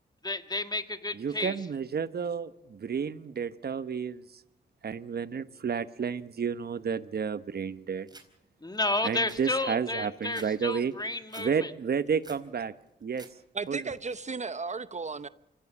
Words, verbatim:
They, they make a good You case. can measure the brain delta waves, and when it flatlines, you know that they are brain dead. No, and this still, has happened, by the way, where where they come back. Yes. I think I just seen an article on that.